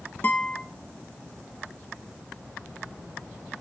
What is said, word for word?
(no speech)